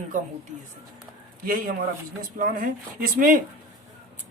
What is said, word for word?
Income होती है sir. यही हमारा बिजनेस प्लान है। इसमें